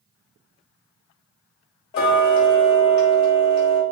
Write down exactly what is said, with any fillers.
(no speech)